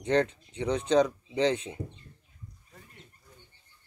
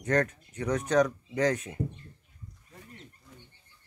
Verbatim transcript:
Z zero चार ब्याऐंशी